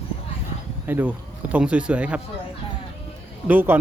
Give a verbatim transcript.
ให้ดูกระทงสวยๆครับดูก่อน